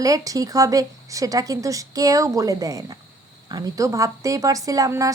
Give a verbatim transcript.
ঠিক হবে সেটা কিন্তু কেউ বলে দেয় না। আমি তো ভাবতেই পারছিলাম না